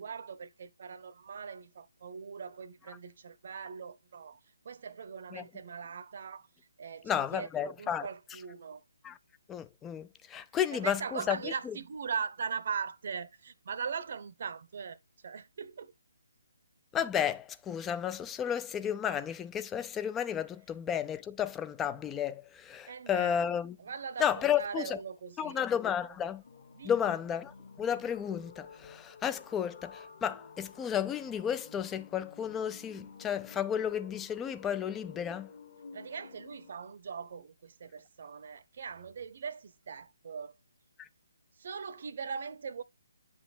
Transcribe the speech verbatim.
guardo perché il paranormale mi fa paura, poi mi prende il cervello. No, questa è proprio una mente malata, eh, ci No, crede vabbè, proprio infatti. qualcuno. Mm, mm. Quindi, E ma questa cosa scusa, mi quindi rassicura da una parte, ma dall'altra non tanto, eh. Cioè. vabbè, scusa, ma sono solo esseri umani, finché sono esseri umani va tutto bene, è tutto affrontabile. Eh no, Ehm, valla ad no, però affrontare scusa, uno ho così. una domanda, Dimmi. domanda, una pregunta. Ascolta, ma eh, scusa, quindi questo se qualcuno si, cioè, fa quello che dice lui, poi lo libera? Praticamente lui fa un gioco con queste persone che hanno dei diversi step. Solo chi veramente vuole